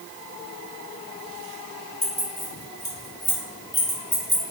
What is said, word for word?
(no speech)